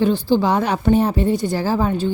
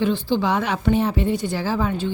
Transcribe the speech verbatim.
ਫਿਰ ਉਸ ਤੋਂ ਬਾਅਦ ਆਪਣੇ ਆਪ ਇਹਦੇ ਵਿੱਚ ਜਗ੍ਹਾ ਬਣ ਜੂਗੀ।